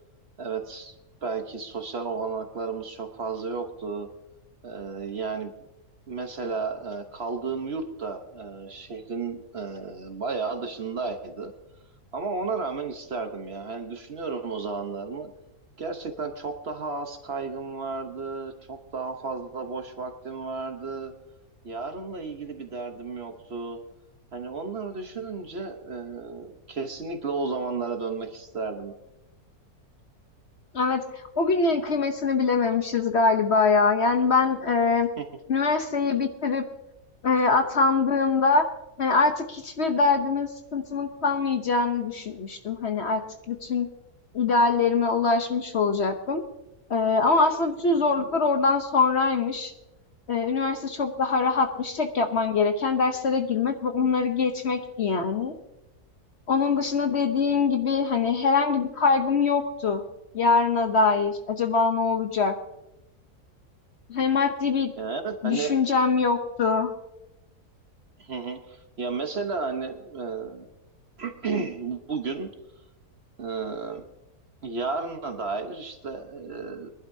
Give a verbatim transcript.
Evet, belki sosyal olanaklarımız çok fazla yoktu. Ee, yani mesela e, kaldığım yurt da e, şehrin e, bayağı dışındaydı. Ama ona rağmen isterdim ya. Hani düşünüyorum o zamanlarımı. Gerçekten çok daha az kaygım vardı, çok daha fazla boş vaktim vardı. Yarınla ilgili bir derdim yoktu. Hani onları düşününce e, kesinlikle o zamanlara dönmek isterdim. Evet, o günlerin kıymetini bilememişiz galiba ya. Yani ben e, üniversiteyi bitirip e, atandığımda e, artık hiçbir derdimin, sıkıntımın kalmayacağını düşünmüştüm. Hani artık bütün ideallerime ulaşmış olacaktım. E, ama aslında bütün zorluklar oradan sonraymış. E, üniversite çok daha rahatmış. Tek yapman gereken derslere girmek ve onları geçmekti yani. Onun dışında dediğin gibi hani herhangi bir kaygım yoktu yarına dair. Acaba ne olacak? Hem maddi bir Evet, hani düşüncem yoktu. hı hı. Ya mesela hani e, bugün e, yarına dair işte